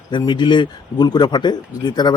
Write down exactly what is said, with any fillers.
দেন মিডিলে গোল করে ফাটে যদি তারা